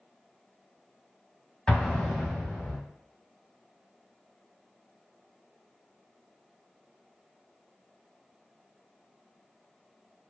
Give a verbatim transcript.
(no speech)